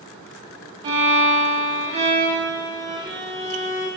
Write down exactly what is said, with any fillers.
(no speech)